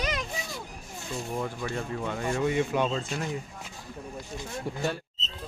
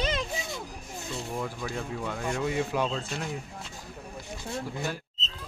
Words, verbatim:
तो बहुत बढ़िया व्यू आ रहा है। देखो ये फ्लावर्स है ना, ये